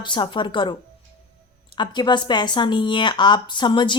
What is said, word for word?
आप सफ़र करो। आपके पास पैसा नहीं है, आप समझ